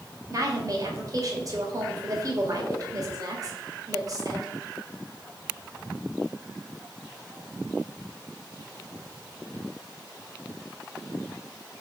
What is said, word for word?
I have made application to a home for the feeble-minded, Missus Max, Noakes said.